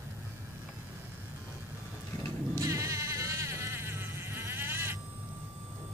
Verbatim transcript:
(no speech)